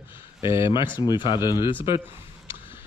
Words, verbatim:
Uh, maximum we've had in it is about